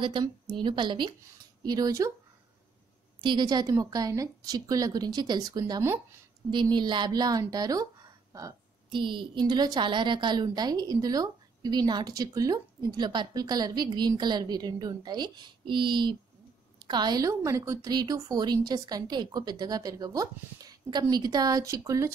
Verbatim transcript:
స్వాగతం. నేను పల్లవి. ఈరోజు తీగజాతి మొక్క అయిన చిక్కుళ్ళ గురించి తెలుసుకుందాము. దీన్ని ల్యాబ్లా అంటారు. ఇందులో చాలా రకాలు ఉంటాయి. ఇందులో ఇవి నాటు చిక్కుళ్ళు. ఇందులో పర్పుల్ కలర్వి, గ్రీన్ కలర్వి రెండు ఉంటాయి. ఈ కాయలు మనకు త్రీ టు ఫోర్ ఇంచెస్ కంటే ఎక్కువ పెద్దగా పెరగవు. ఇంకా మిగతా చిక్కుళ్ళు